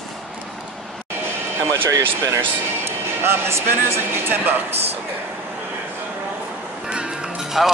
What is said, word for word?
How much are your spinners? Um, the spinners would be ten bucks. Okay.